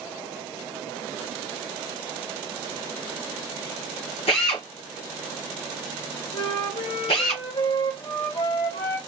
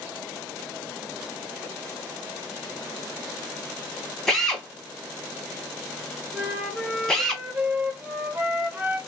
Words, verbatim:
(no speech)